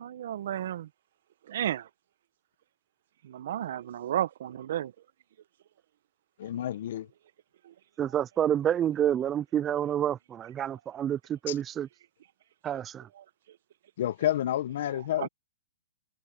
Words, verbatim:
How y'all let him? Damn. Lamar having a rough one today. It might be. Since I started betting good, let him keep having a rough one. I got him for under two thirty-six passing. Yo, Kevin, I was mad as hell.